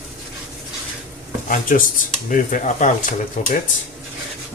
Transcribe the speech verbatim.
and just move it about a little bit